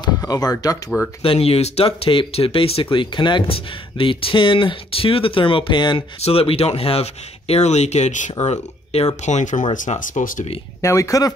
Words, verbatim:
of our ductwork, then use duct tape to basically connect the tin to the thermopan so that we don't have air leakage or air pulling from where it's not supposed to be. Now we could have